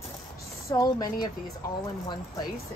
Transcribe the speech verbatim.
so many of these all in one place.